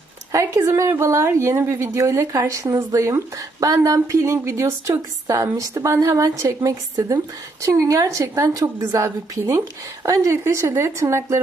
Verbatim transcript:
Herkese merhabalar. Yeni bir video ile karşınızdayım. Benden peeling videosu çok istenmişti. Ben hemen çekmek istedim. Çünkü gerçekten çok güzel bir peeling. Öncelikle şöyle tırnaklarımı